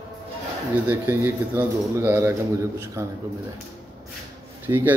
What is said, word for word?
ये देखें ये कितना जोर लगा रहा है कि मुझे कुछ खाने को मिले। ठीक है।